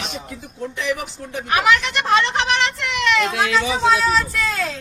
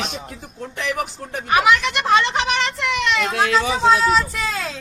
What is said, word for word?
কিন্তু কোনটা এই বক্স কোনটা আমার কাছে ভালো খাবার আছে, আমার কাছে ভালো আছে।